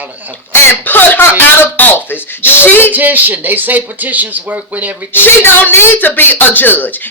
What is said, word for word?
and put her out of office. Do she petition. They say petitions work with everything. She don't need to be a judge.